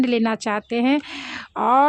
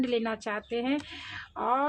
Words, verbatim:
लेना चाहते हैं और